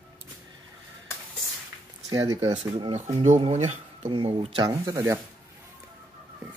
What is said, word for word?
Xe thì cả sử dụng là khung nhôm các bác nhé, tông màu trắng rất là đẹp.